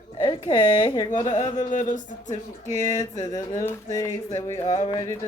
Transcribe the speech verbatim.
Okay, here go the other little certificates and the little things that we already